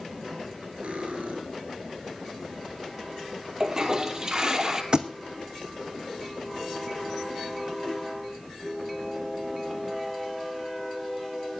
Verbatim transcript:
(no speech)